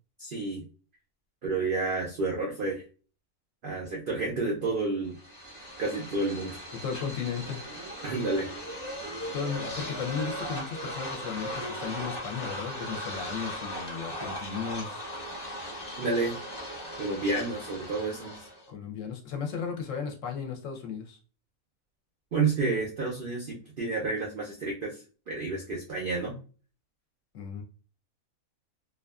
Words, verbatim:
Sí, pero ya su error fue afectó a gente de todo el, casi todo el mundo. De todo el continente. Ándale. Todo el- porque también he visto que muchas personas usualmente que están en España, ¿verdad? Venezolanos y argentinos, Ándale, colombianos, sobre todo esos. colombianos. Se me hace raro que se vayan a España y no a Estados Unidos. Bueno, es que Estados Unidos sí tiene reglas más estrictas, pero digo, es que España no. Mm.